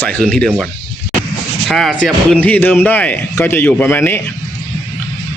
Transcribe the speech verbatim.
ใส่คืนที่เดิมก่อนถ้าเสียบคืนที่เดิมได้ก็จะอยู่ประมาณนี้